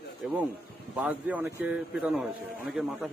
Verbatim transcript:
এবং বাঁশ দিয়ে অনেককে পেটানো হয়েছে, অনেকে মাথা